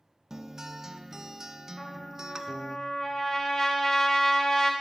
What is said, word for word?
(no speech)